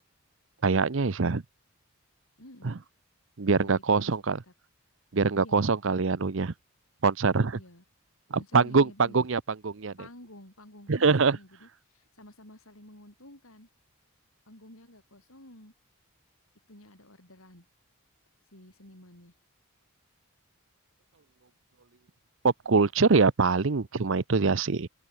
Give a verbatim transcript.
Kayaknya ya, Hmm, biar nggak kosong kali, tet biar nggak iya, kosong kali anunya konser. iya, Panggung, konsernya itu panggungnya, panggungnya deh. panggung panggungnya kosong, jadi sama-sama saling menguntungkan. Panggungnya nggak kosong, itunya ada orderan si senimannya. Kalau ngobrolin pop culture ya paling cuma itu ya sih.